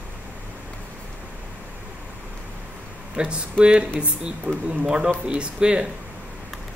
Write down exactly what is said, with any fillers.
H square is equal to mod of A square.